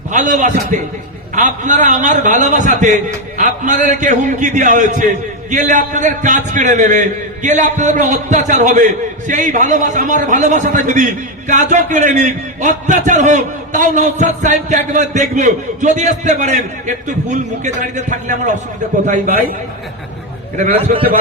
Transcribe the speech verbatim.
ভালোবাসাতে আপনারা আমার ভালোবাসাতে আপনাদেরকে হুমকি দেওয়া হয়েছে, গেলে আপনাদের কাজ কেড়ে নেবে, গেলে আপনাদের অত্যাচার হবে। সেই ভালোবাসা আমার ভালোবাসাটা যদি কাজও কেড়ে নিক, অত্যাচার হোক, তাও নওশাদ সাহেবকে একবার দেখবো, যদি আসতে পারেন। একটু ফুল মুখে দাঁড়িয়ে থাকলে আমার অসুবিধা কোথায় ভাই? এটা ম্যানেজ করতে